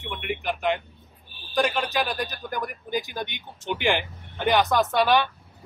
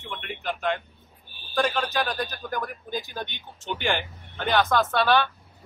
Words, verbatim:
मंडळी करतायत. उत्तरेकडच्या नद्यांच्या तुलनेमध्ये पुण्याची नदी खूप छोटी आहे आणि असं असताना